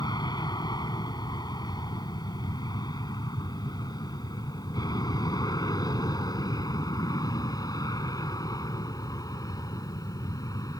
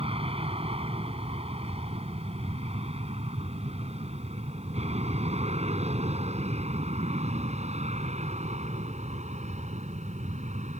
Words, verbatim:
(no speech)